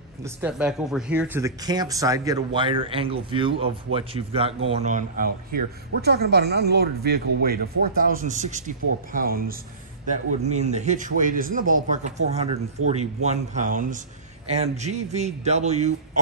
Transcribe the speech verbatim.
Let's step back over here to the campsite, get a wider angle view of what you've got going on out here. We're talking about an unloaded vehicle weight of four thousand sixty-four pounds. That would mean the hitch weight is in the ballpark of four hundred forty-one pounds. And G V W